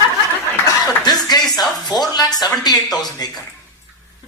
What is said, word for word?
But this guy is a four lakh seventy-eight thousand acre.